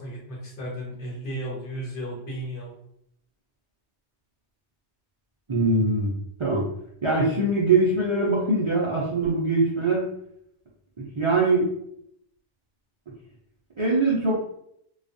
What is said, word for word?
gitmek isterdin? elli yıl, yüz yıl, bin yıl. Hmm, tamam. Yani şimdi gelişmelere bakınca aslında bu gelişmeler yani elli yıl çok